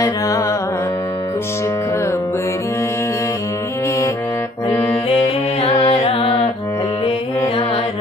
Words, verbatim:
खुशखबरी